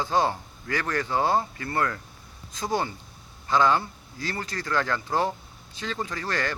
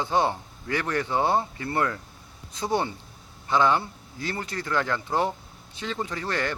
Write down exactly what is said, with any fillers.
그래서 외부에서 빗물, 수분, 바람, 유해물질이 들어가지 않도록 실리콘 처리 후에